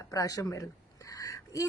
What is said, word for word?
പ്രാവശ്യം വരുന്നു. ഈ